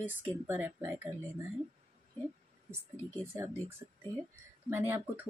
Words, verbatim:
Skin पर apply कर लेना है। ठीक है, इस तरीके से आप देख सकते हैं। तो मैंने आपको